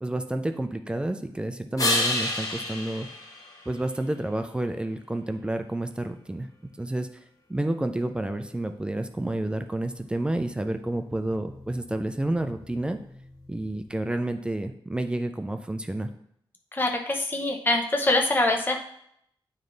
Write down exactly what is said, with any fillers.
pues, bastante complicadas y que de cierta manera me están costando, pues, bastante trabajo el el contemplar como esta rutina. Entonces, vengo contigo para ver si me pudieras como ayudar con este tema y saber cómo puedo, pues, establecer una rutina y que realmente me llegue como a funcionar. Claro que sí, esto suele ser a veces